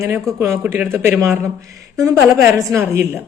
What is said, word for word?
അങ്ങനെയൊക്കെ കുട്ടിയുടെ അടുത്ത് പെരുമാറണം ഇതൊന്നും പല പാരന്റ്സിനും അറിയില്ല.